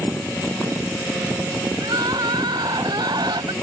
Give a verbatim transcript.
(no speech)